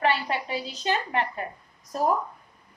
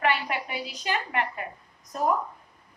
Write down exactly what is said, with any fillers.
prime factorization method. So